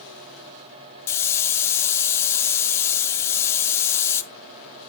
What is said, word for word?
(no speech)